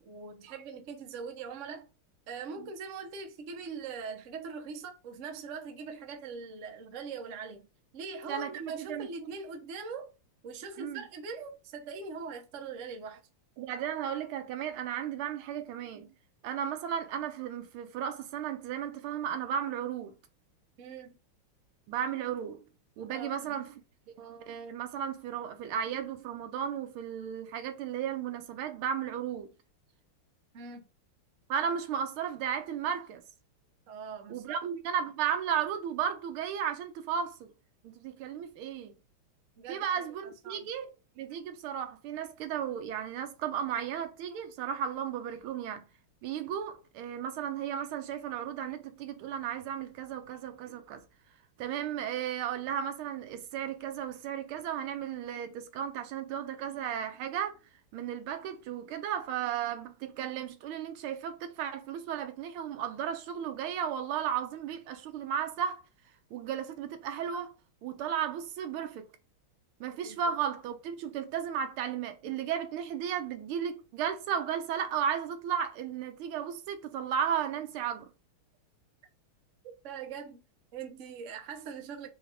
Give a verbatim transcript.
وتحبي انك انت تزودي عملاء، آه، ممكن زي ما قلت لك تجيبي ال- الحاجات الرخيصه وفي نفس الوقت تجيبي الحاجات ال- الغاليه والعاليه. ليه؟ هو ده انا كده لما يشوف كده. الاتنين قدامه ويشوف مم. الفرق بينهم صدقيني هو هيختار الغالي لوحده. وبعدين انا هقول لك كمان، انا عندي بعمل حاجه كمان. انا مثلا انا في في, في راس السنه، انت زي ما انت فاهمه انا بعمل عروض. امم بعمل عروض وباجي اه مثلا في آه، مثلا في رو... في الاعياد وفي رمضان وفي الحاجات اللي هي المناسبات بعمل عروض. امم فانا مش مقصره في دعايه المركز. اه بالظبط. وبرغم ان انا ببقى عامله عروض وبرضه جايه عشان تفاصل. انت بتتكلمي في ايه؟ في بجد بقى زبون بتبقى صعبة. بتيجي بتيجي بصراحة، في ناس كده و- يعني ناس طبقة معينة بتيجي بصراحة اللهم ببارك لهم يعني. بيجوا آه، مثلا هي مثلا شايفة العروض على النت، بتيجي تقول انا عايزة اعمل كذا وكذا وكذا وكذا. تمام، آه، اقول لها مثلا السعر كذا والسعر كذا وهنعمل ديسكاونت عشان انت واخدة كذا حاجة من الباكج وكده. فبتتكلمش تقولي اللي انت شايفاه، بتدفع الفلوس ولا بتنحي ومقدرة الشغل وجاية. والله العظيم بيبقى الشغل معاها سهل، والجلسات بتبقى حلوة وطالعة بصي بيرفكت، ما فيش فيها غلطة، وبتمشي وتلتزم على التعليمات. اللي جابت ناحية ديت بتجيلك جلسة وجلسة لأ، وعايزة تطلع النتيجة بصي تطلعها نانسي عجرم. بجد انت حاسه ان شغلك